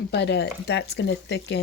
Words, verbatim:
but uh, that's going to thicken